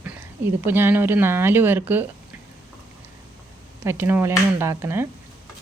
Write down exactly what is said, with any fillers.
ഇതിപ്പോൾ ഞാനൊരു നാല് പേർക്ക് പറ്റുന്ന പോലെയാണ് ഉണ്ടാക്കണേ.